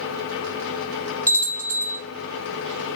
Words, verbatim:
(no speech)